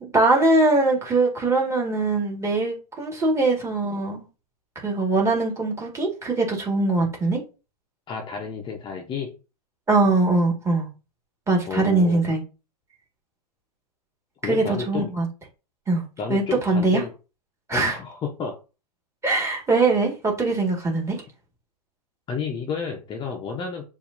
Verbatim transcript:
나는 그, 그러면은 매일 꿈속에서 그거 원하는 꿈 꾸기? 그게 더 좋은 것 같은데? 아, 다른 인생 살기? 어, 어, 어. 맞아, 다른 인생 어, 살. 그래? 그게 더 나는 좋은 것 좀, 같아. 어. 나는 왜 또 좀 반대야? 반대, 왜, 왜? 어떻게 생각하는데? 아니, 이걸 내가 원하는